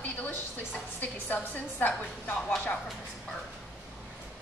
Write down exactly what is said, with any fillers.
The deliciously sticky substance that would not wash out from this part.